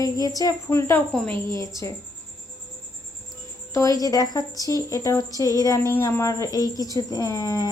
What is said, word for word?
হয়ে গিয়েছে, ফুলটাও কমে গিয়েছে। তো এই যে দেখাচ্ছি, এটা হচ্ছে ইদানিং আমার এই কিছু